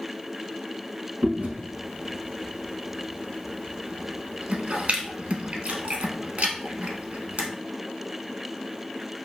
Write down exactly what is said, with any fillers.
(no speech)